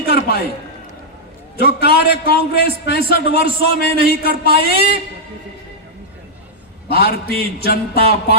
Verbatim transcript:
कर पाए, जो कार्य कांग्रेस पैंसठ वर्षों में नहीं कर पाई, भारतीय जनता पार्टी